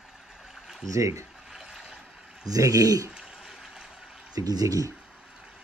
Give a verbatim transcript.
Zig. Ziggy. Ziggy, Ziggy.